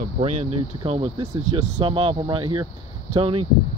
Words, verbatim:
Brand new Tacomas. This is just some of them right here. Tony,